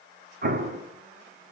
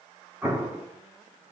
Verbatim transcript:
(no speech)